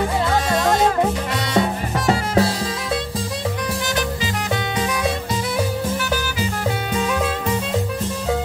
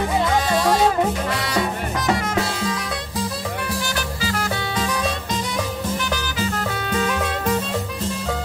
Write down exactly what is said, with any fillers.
(no speech)